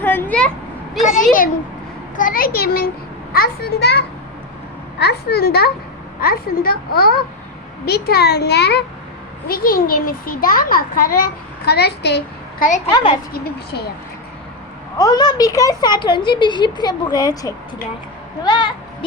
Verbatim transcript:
Önce bir kara şey... gemi. Kara gemin aslında aslında aslında o bir tane Viking gemisiydi ama kara kara te, kara teknesi evet. gibi bir şey yaptık. Ona birkaç saat önce bir jiple buraya çektiler. Ve